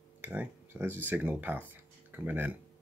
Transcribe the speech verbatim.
Okay, so there's your signal path coming in.